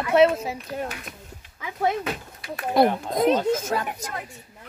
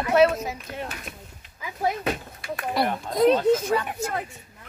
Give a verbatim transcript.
I play with them too. I play with football. Oh, see, rabbits.